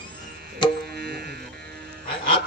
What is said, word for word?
I, I